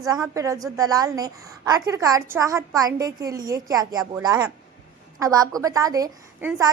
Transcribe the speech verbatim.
जहां पे रजत दलाल ने आखिरकार चाहत पांडे के लिए क्या क्या बोला है। अब आपको बता दें इन